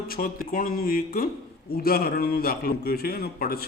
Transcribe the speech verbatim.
છ ત્રિકોણનું એક ઉદાહરણનો દાખલો મૂક્યો છે અને પડછાયો